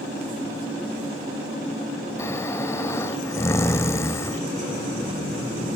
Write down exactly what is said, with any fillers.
(no speech)